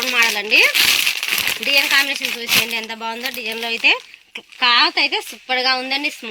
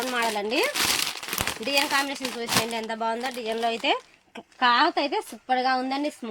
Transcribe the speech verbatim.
Model అండి. Design combination చూసేయండి ఎంత బాగుందో. డిజైన్లో అయితే క్లాత్ అయితే సూపర్గా ఉందండి.